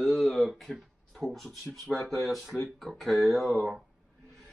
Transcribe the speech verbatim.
og kæmpe poser chips hver dag og slik og kager og